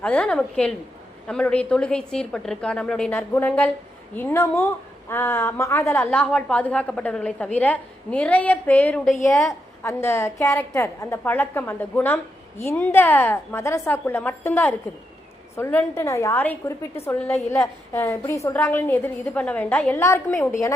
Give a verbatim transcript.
அதுதான் நமக்கு கேள்வி. நம்மளுடைய தொழுகை சீர்பட்டிருக்கா? நம்மளுடைய நற்குணங்கள் இன்னமும் மஆதல் அல்லாஹ்வால் பாதுகாக்கப்பட்டவர்களை தவிர நிறைய பேருடைய அந்த கேரக்டர், அந்த பழக்கம், அந்த குணம் இந்த மதரசாக்குள்ள மட்டும்தான் இருக்குது. சொல்லுன்ட்டு நான் யாரையும் குறிப்பிட்டு சொல்லலை, இல்லை இப்படி சொல்கிறாங்களேன்னு எதிர் இது பண்ண வேண்டாம், எல்லாருக்குமே உண்டு.